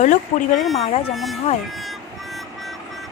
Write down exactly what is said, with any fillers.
বড়লোক পরিবারের মারা যেমন হয়